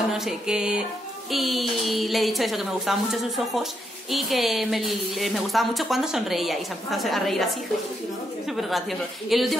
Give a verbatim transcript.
no sé qué, y le he dicho eso, que me gustaban mucho sus ojos y que me, me gustaba mucho cuando sonreía y se empezó a reír así, súper gracioso. Y el último